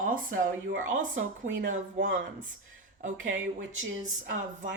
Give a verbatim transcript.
Also, you are also Queen of Wands, okay, which is uh,